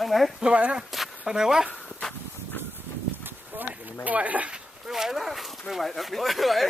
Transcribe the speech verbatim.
ทางไหนไม่ไหวฮะทางไหนวะไม่ไหวไม่ไหวแล้วไม่ไหวไม่ไหว